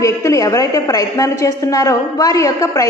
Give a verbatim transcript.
వ్యక్తులు ఎవరైతే ప్రయత్నాలు చేస్తున్నారో వారి యొక్క ప్రయత్నం